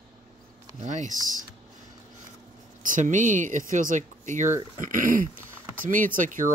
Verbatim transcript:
Nice. To me, it feels like you're... to me, it's like you're